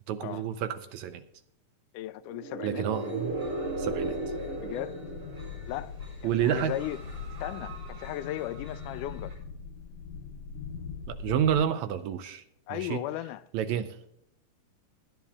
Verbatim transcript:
كنت ممكن اه. أكون فاكره في التسعينات. ايه هتقولي لكن السبعينات؟ هو سبعينات. بجد؟ لا، كان في واللي حاجه ضحك. زي، استنى، كان في حاجه زيه قديمه اسمها جونجر. لا، جونجر ده ما حضرتوش. ايوه، ماشي. ولا انا. لكن